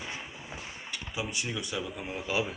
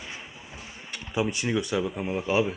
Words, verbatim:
Tam içini göster bakalım bak abi.